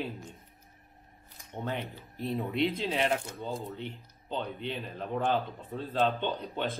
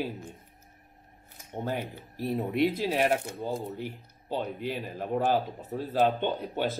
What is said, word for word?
Quindi, o meglio, in origine era quell'uovo lì, poi viene lavorato, pastorizzato e può essere